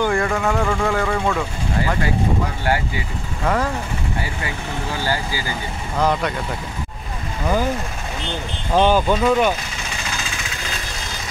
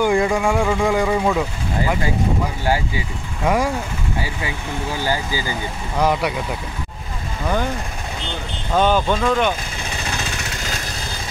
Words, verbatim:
ఏడో నెల రెండు వేల ఇరవై మూడు లాస్ట్ డేట్ లాస్ట్ డేట్ అని చెప్పి అట్టక అట్టక పొన్నూరు